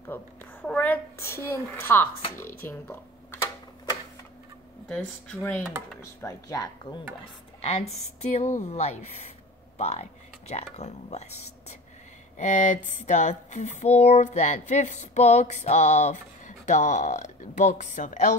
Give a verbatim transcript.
but pretty intoxicating book. The Strangers by Jacqueline West and Still Life by Jacqueline West. It's the fourth and fifth books of the books of El